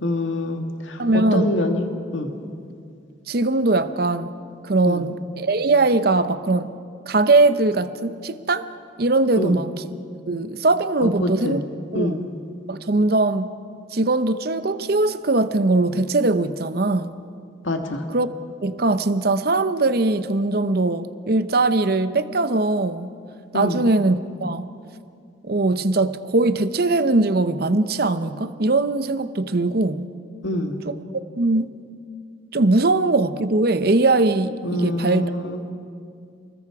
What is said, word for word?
음, 어떤 하면 면이? 음, 지금도 약간 그런 음, 에이아이가 막 그런 가게들 같은 식당 이런 데도 막 음, 기- 그 서빙 로봇도 로보트. 생기고 음, 막 점점 직원도 줄고 키오스크 같은 걸로 대체되고 있잖아. 맞아. 그러다 보니까 진짜 사람들이 점점 더 일자리를 뺏겨서 음, 나중에는 진짜 어 진짜 거의 대체되는 직업이 많지 않을까? 이런 생각도 들고 음, 조금 좀 무서운 것 같기도 해. 에이아이 이게 발달 음.